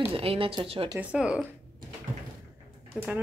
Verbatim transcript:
అయినా చోటే సో